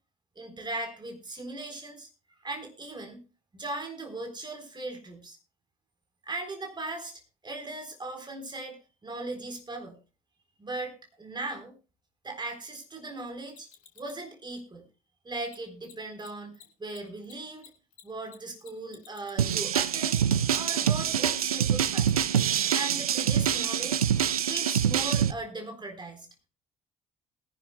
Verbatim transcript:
interact with simulations, and even join the virtual field trips. And in the past, elders often said knowledge is power. But now, the access to the knowledge wasn't equal. Like it depend on where we lived, what the school uh, you attend, or what books you could find. And today's knowledge feels more uh, democratized.